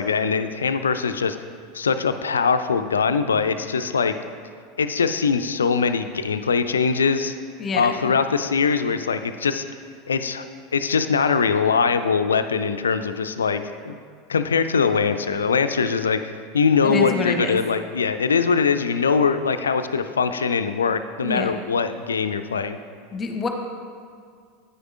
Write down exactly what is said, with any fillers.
And the Tandem Burst is just such a powerful gun, but it's just like, it's just seen so many gameplay changes yeah. uh, throughout the series where it's like, it's just, it's, it's just not a reliable weapon in terms of just like, compared to the Lancer. The Lancer is just like, you know what, what you're gonna, like, yeah, it is what it is. You know where, like, how it's gonna function and work no matter yeah. what game you're playing. Do, what